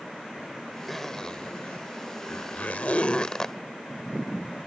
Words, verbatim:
(no speech)